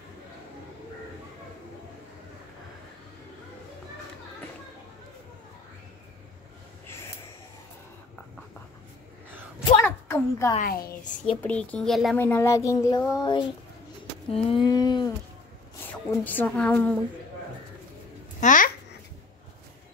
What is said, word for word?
வணக்கம் गाइस, எப்படி இருக்கீங்க? எல்லாமே நல்லா இருக்கீங்களோ? ம் உன்சாம் ஆ